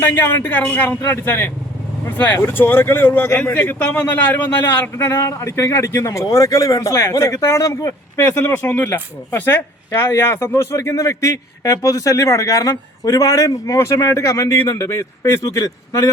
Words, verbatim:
അവനിട്ട് കറന്ന് കറന്നിട്ട് അടിച്ചാലേ മനസ്സിലായോ? ഒരു ചോരക്കളി ഒഴിവാക്കാൻ ചെകുത്താൻ വന്നാലും ആര് വന്നാലും ആർട്ടിട്ടാണ് അടിക്കണമെങ്കിൽ അടിക്കും നമ്മൾ. ചോരക്കളി വേണ്ട. ചെകുത്തായോട് നമുക്ക് പേഴ്സണൽ പ്രശ്നമൊന്നുമില്ല. പക്ഷെ സന്തോഷ് വർക്കി എന്ന വ്യക്തി പൊതുശല്യമാണ്. കാരണം ഒരുപാട് മോശമായിട്ട് കമന്റ് ചെയ്യുന്നുണ്ട് ഫേസ്ബുക്കിൽ.